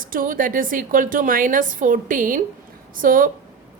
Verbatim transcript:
two, that is equal to minus fourteen. So